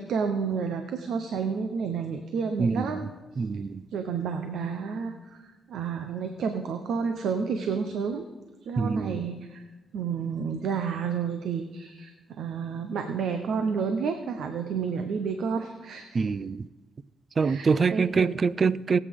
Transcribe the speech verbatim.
chồng rồi là cứ so sánh với người này người kia mệt lắm. Ừ. Rồi còn bảo là à, lấy chồng có con sớm thì sướng sớm, sau ừ. này um, già rồi thì à, bạn bè con lớn hết cả rồi thì mình lại đi bế con. Ừ. Tôi thấy cái cái cái cái cái